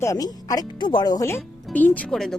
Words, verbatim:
তো আমি আরেকটু বড় হলে পিঞ্চ করে দেবো।